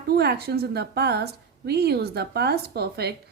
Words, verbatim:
two actions in the past, we use the past perfect